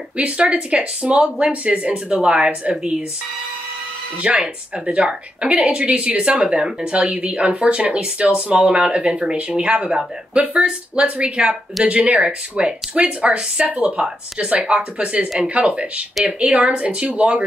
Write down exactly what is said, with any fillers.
We've started to catch small glimpses into the lives of these giants of the dark. I'm going to introduce you to some of them and tell you the unfortunately still small amount of information we have about them. But first, let's recap the generic squid. Squids are cephalopods, just like octopuses and cuttlefish. They have eight arms and two longer